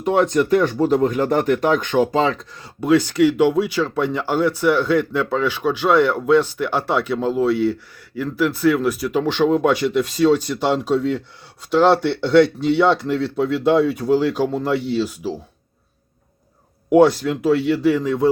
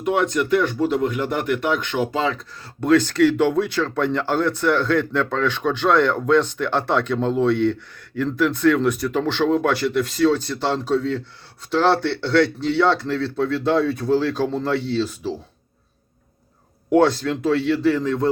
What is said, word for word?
Ситуація теж буде виглядати так, що парк близький до вичерпання, але це геть не перешкоджає вести атаки малої інтенсивності, тому що ви бачите, всі оці танкові втрати геть ніяк не відповідають великому наїзду. Ось він той єдиний великий